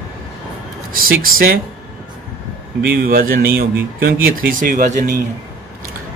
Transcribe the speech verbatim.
Six से B विभाजन नहीं होगी क्योंकि ये थ्री से विभाजन नहीं है।